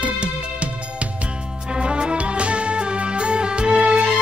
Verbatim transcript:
(no speech)